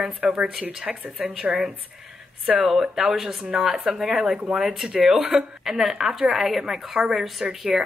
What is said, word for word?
over to Texas Insurance. So that was just not something I like wanted to do. And then after I get my car registered here,